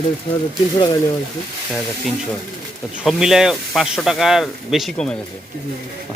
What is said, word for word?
ছয় হাজার তিনশো টাকা নেওয়া হয়েছে। ছয় হাজার তিনশো, সব মিলায় পাঁচশো টাকার বেশি কমে গেছে।